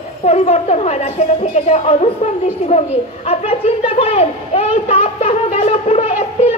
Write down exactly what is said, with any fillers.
পরিবর্তন হয় না, সেটা থেকে যায় অনস্থান দৃষ্টিভঙ্গি। আপনারা চিন্তা করেন, এই তাপদাহ গেল পুরো এপ্রিল